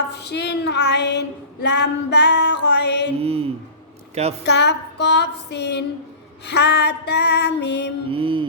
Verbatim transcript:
Kaf Shin Ain Lam Ba Ghain Kaf Kaf Qaf Sin Ha Ta Mim